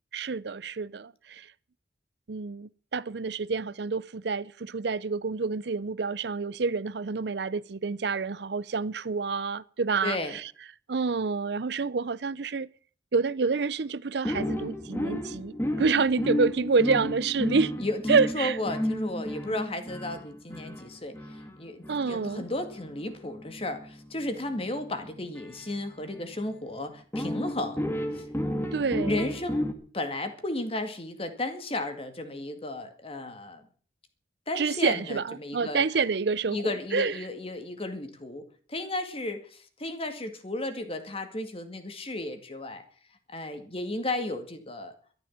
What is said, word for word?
是的是的。嗯，大部分的时间好像都付在付出在这个工作跟自己的目标上，有些人好像都没来得及跟家人好好相处啊，对吧？对。嗯，然后生活好像就是有的有的人甚至不知道孩子读几年级，不知道您有没有听过这样的事例？有听说过听说过，也不知道孩子到底今年几岁，也有很嗯。多挺离谱的事儿，就是他没有把这个野心和这个生活平衡。人对。生本来不应该是一个单线儿的这么一个呃，单支线是吧？线的这么一呃，单个线的一个生活。一个一个一个一个一个旅途。它应该是它应该是除了这个他追求的那个事业之外，呃，也应该有这个